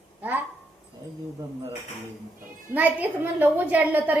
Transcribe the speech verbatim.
नाही तेच म्हणलं उजाडलं तर